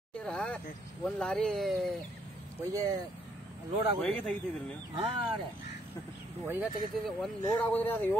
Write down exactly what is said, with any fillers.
ಒಂದ್ ಲಾರಿ ಹೊಯ್ಗೆ ಲೋಡ್ ಆಗೋಗಿ ತೆಗಿತಿದ್ರಿ ನೀವು? ಹಾ ರೀ ಹೊಯ್ಗೆ ತೆಗಿತಿದ್ರಿ. ಒಂದ್ ಲೋಡ್ ಆಗೋದ್ರಿ ಅದು